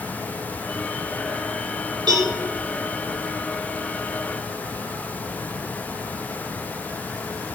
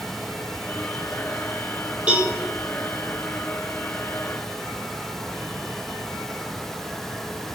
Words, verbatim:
(no speech)